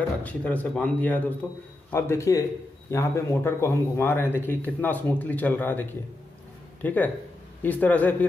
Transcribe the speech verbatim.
अच्छी तरह से बांध दिया है दोस्तों। अब देखिए यहाँ पे मोटर को हम घुमा रहे हैं, देखिए कितना स्मूथली चल रहा है, देखिए ठीक है। इस तरह से फिर